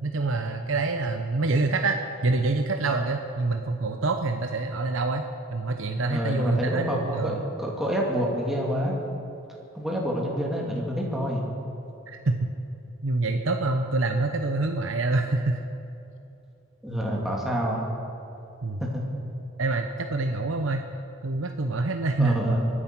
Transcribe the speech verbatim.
Nói chung là cái đấy là mới giữ được khách á, giữ được giữ được khách lâu rồi kìa, nhưng mình phục vụ tốt thì người ta sẽ ở đây lâu ấy, mình hỏi chuyện ra thấy ta Ờ, vui nhưng mà người thấy ta cũng nói không có, ừ. có, có ép buộc này kia quá, không có ép buộc là nhân viên đấy, là nhân viên thích thôi. Nhưng vậy tốt không, tôi làm nó cái tôi hướng ngoại ra thôi. Rồi bảo sao. Ừ. Ê mà chắc tôi đi ngủ ông ơi, tôi bắt tôi mở hết này. Ờ.